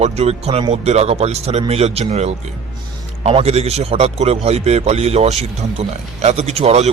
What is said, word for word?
পর্যবেক্ষণের মধ্যে রাখা পাকিস্তানের মেজর জেনারেলকে। আমাকে দেখে সে হঠাৎ করে ভয় পেয়ে পালিয়ে যাওয়ার সিদ্ধান্ত নেয়। এত কিছু অরাজক